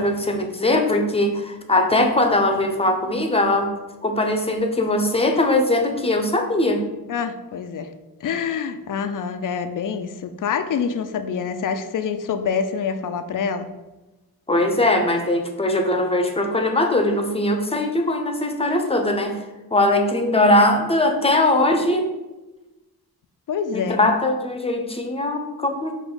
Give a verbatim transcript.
o que você me dizer, porque até quando ela veio falar comigo, ela ficou parecendo que você estava dizendo que eu sabia. Ah, pois é. Aham, é bem isso. Claro que a gente não sabia, né? Você acha que se a gente soubesse, não ia falar pra ela? Pois é, mas daí depois jogando verde pra colher maduro. E no fim eu que saí de ruim nessa história toda, né? O alecrim dourado até hoje Pois me é. trata de um jeitinho complicado.